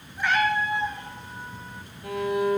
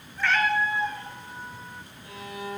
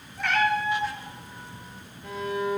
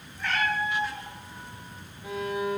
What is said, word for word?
(no speech)